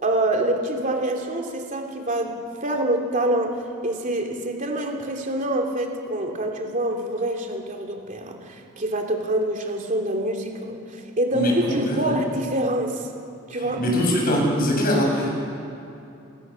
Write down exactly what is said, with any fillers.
Euh, les petites variations, c'est ça qui va faire le talent. Et c'est c'est tellement impressionnant en fait quand, quand tu vois un vrai chanteur d'opéra qui va te prendre une chanson d'un musical. Et d'un Mais, coup, tu vois la différence. Tu vois? mais tout de suite, hein, c'est clair, hein.